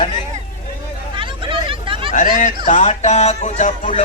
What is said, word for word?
అరే తాటాకు చప్పుడు